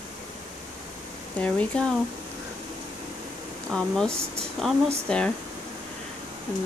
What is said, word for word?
There we go. Almost, almost there. And